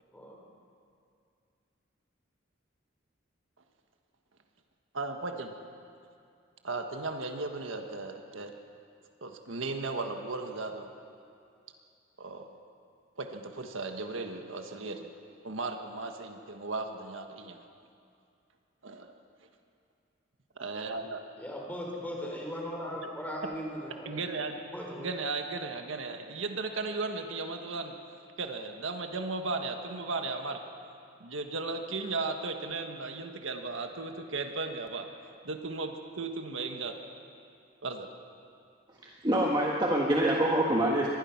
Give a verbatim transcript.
Ah, pojam. Ah, tanyam ya nyebun ga ga ga ninne wala bolong zado. Oh, pojam ta fursa Jibril wasiliyat. Umar ko masa inte ngwaq da nyal inya. Ah, Ya bot bot na yuan orang orang ngin gene ya bot. gene ya gene ya gene ya yedre kan yuan me tiya maduan kada da ma jang ma bane ya tung ma bane ya mar je jala kinya to tenen yint galba tu tu ket banga ba da tung ma tu tung ma ingzat barza No, my taban gina ya koko okay, Malaysia.